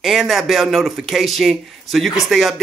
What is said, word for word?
and that bell notification so you can stay updated